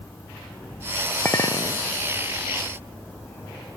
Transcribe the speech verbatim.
(no speech)